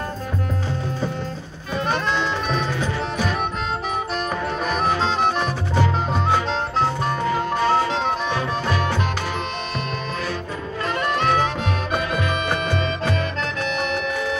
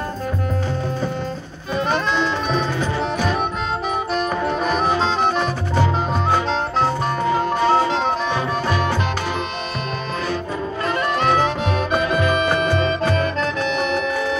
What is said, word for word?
(no speech)